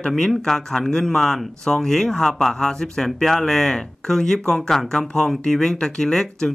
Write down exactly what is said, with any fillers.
ตามินกาขันเงินมานสองเฮงหาปากห้าสิบแสนเปียแลเครื่องยิบกองกลางกำพองตีเว้งตะกิเล็กจึง